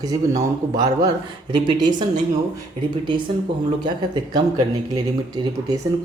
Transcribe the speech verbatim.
किसी भी नाउन को बार बार रिपीटेशन नहीं हो, रिपीटेशन को हम लोग क्या करते हैं, कम करने के लिए रिपीटेशन